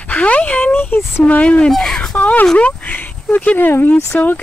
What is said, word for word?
Hi, honey. He's smiling. Oh, look at him. He's so